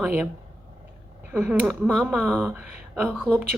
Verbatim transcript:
Мама хлопчик